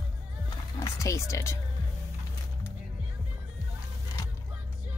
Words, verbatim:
Let's taste it.